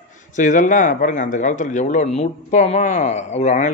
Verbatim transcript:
so இதெல்லாம் பாருங்கள் அந்த காலத்தில் எவ்வளோ நுட்பமாக அவர் அனலைஸ்